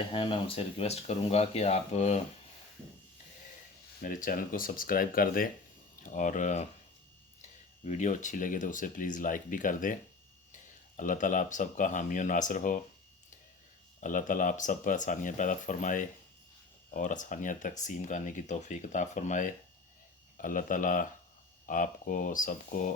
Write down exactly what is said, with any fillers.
हैं, मैं उनसे रिक्वेस्ट करूंगा कि आप मेरे चैनल को सब्सक्राइब कर दें और वीडियो अच्छी लगे तो उसे प्लीज़ लाइक भी कर दें। अल्लाह ताला आप सबका हामी और नासर हो। अल्लाह ताला आप सब पर आसानियाँ पैदा फरमाए और आसानियाँ तकसीम करने की तौफीक अता फरमाए। अल्लाह ताला आपको सबको